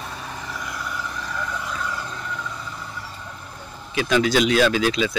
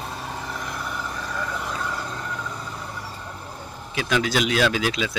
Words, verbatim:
कितना डीजल लिया अभी देख लेते हैं।